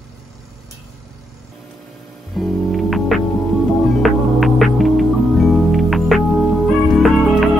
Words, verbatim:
(no speech)